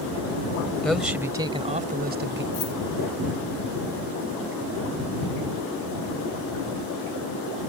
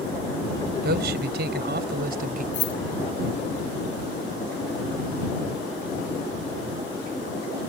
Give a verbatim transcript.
Those should be taken off the list of games.